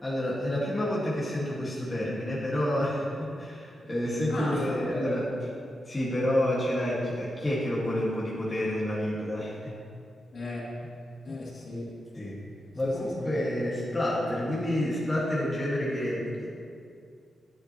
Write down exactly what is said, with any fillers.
Allora, è la prima volta che sento questo termine, però ehm, sento Ah, che allora sì, però ce l'hai chi ehm, chi è che non vuole un po' di potere nella vita, dai. eh, eh sì, Sì. Ma sì, sì, sì. comunque Splatter, quindi Splatter è un genere che